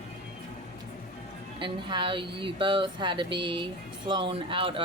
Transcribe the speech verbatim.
and how you both had to be flown out